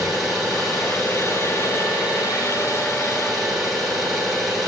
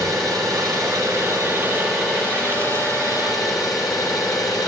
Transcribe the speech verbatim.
(no speech)